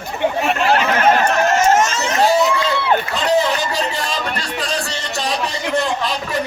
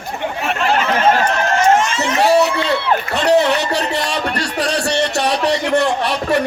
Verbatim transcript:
खड़े होकर के आप जिस तरह से ये चाहते हैं कि वो आपको